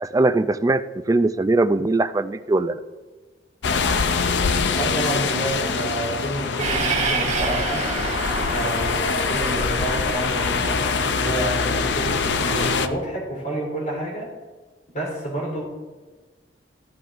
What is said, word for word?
اسالك، انت سمعت فيلم سمير ابو النيل لاحمد مكي ولا لا؟ اه طبعا سمعت ده فيلم من الكوميدي جدا الصراحه. آه، فيلم اللي هو طبعا هو فكرته هو مضحك وفاني وكل حاجه، بس برضه